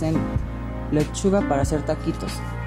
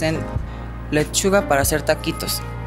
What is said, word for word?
lechuga para hacer taquitos.